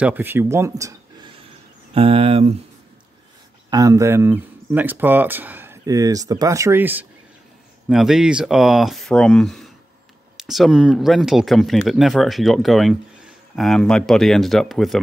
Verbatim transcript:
up if you want. Um, and then next part is the batteries. Now these are from some rental company that never actually got going, and my buddy ended up with them.